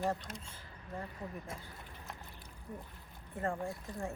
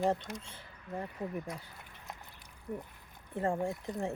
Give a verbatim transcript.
ve tuz ve pul biber. Bu ilave ettirme